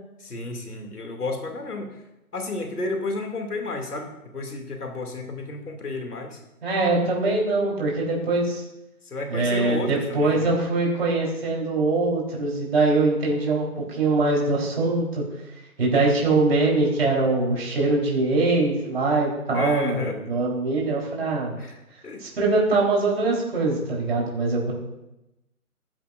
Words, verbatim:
Sim, sim, eu, eu gosto pra caramba. Assim, é que daí depois eu não comprei mais, sabe? Depois que acabou assim, eu acabei que não comprei ele mais. É, eu também não, porque depois, Você vai conhecendo é, outros também, depois eu né? fui conhecendo outros, e daí eu entendi um pouquinho mais do assunto. E daí tinha um meme que era o cheiro de ex lá e tal, do, Aham. do alumínio. Eu falei, ah, experimentar umas outras coisas, tá ligado? Mas eu